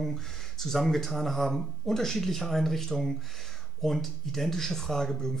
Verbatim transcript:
zusammengetan haben, unterschiedliche Einrichtungen und identische Fragebögen